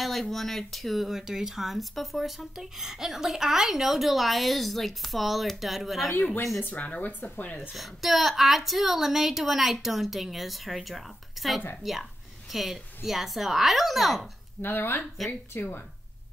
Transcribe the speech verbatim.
like one or two or three times before something. And like I know Delia's like fall or dud, whatever. How do you win this round, or what's the point of this round? The I have to eliminate the one I don't think is her drop. Okay. I, yeah. Okay. Yeah. So I don't know. Okay. Another one. Three, yep. two, one.